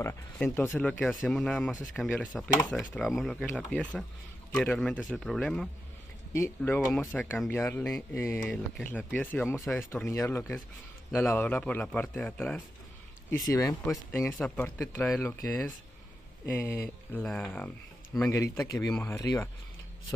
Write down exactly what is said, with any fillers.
Entonces lo que hacemos nada más es cambiar esta pieza, extraemos lo que es la pieza, que realmente es el problema, y luego vamos a cambiarle eh, lo que es la pieza y vamos a destornillar lo que es la lavadora por la parte de atrás. Y si ven, pues en esta parte trae lo que es eh, la manguerita que vimos arriba.